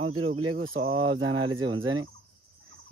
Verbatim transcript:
गाउँतिर उक्लेको सबजनाले चाहिँ हुन्छ नि